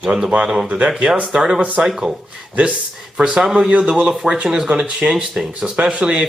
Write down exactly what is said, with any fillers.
on the bottom of the deck. Yeah, start of a cycle. This, for some of you, the Wheel of Fortune is going to change things, especially if